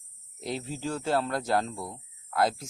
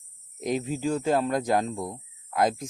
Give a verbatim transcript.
এই ভিডিওতে আমরা জানব আইপি